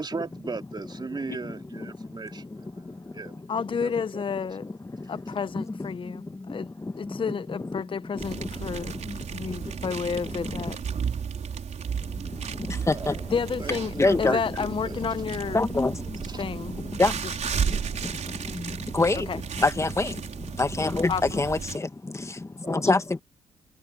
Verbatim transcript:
Rep about this. Send me uh, your information. Yeah. I'll do it as a a present for you. It, it's a, a birthday present for you by way of Yvette. The other thing, Yvette, I'm working on your thing. Yeah. Great. Okay. I can't wait. I can't wait. Awesome. I can't wait to see it. Fantastic.